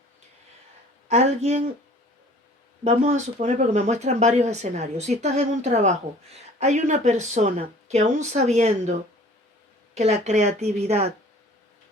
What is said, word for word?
Alguien, vamos a suponer, porque me muestran varios escenarios, si estás en un trabajo, hay una persona que aún sabiendo que la creatividad